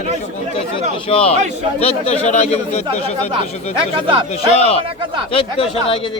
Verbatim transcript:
চোদ্দশো চোদ্দশো টাকা কেজি চোদ্দশো চোদ্দশো চোদ্দশো চোদ্দশো চোদ্দশো টাকা কেজি